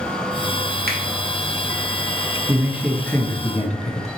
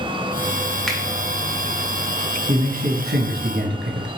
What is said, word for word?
We may see fingers begin to pick up.